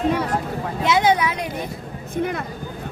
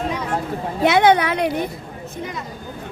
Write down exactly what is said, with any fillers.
యాదవ్ ఆడేది చిన్నడా